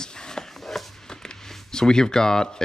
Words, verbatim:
So we have got